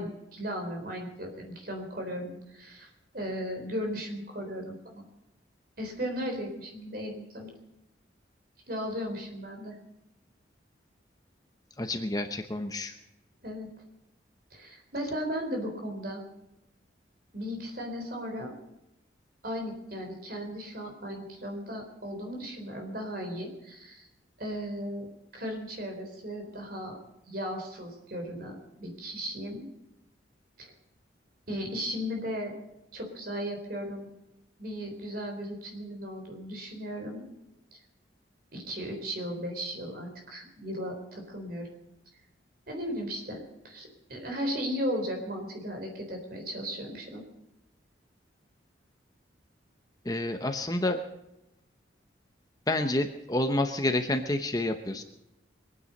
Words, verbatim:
Kilo almıyorum. Aynı kilodayım. Kilomu koruyorum. Ee, görünüşümü koruyorum falan. Eskiden öyleydim. Şimdi değilim tabii. Kilo alıyormuşum ben de. Acı bir gerçek olmuş. Evet. Mesela ben de bu konuda bir iki sene sonra aynı, yani kendi şu an aynı kilomda olduğumu düşünmüyorum. Daha iyi. Ee, karın çevresi daha yağsız görünen bir kişiyim. Ee, işimi de çok güzel yapıyorum. Bir güzel bir rutinimin olduğunu düşünüyorum. iki üç yıl, beş yıl artık yıla takılmıyorum. Ya ne bileyim işte. Her şey iyi olacak mantığıyla hareket etmeye çalışıyorum şu an. Ee, aslında bence olması gereken tek şeyi yapıyorsun.